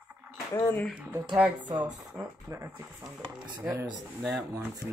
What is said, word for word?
And the tag fell. Oh, no, I think I found it. So yep. There's that one from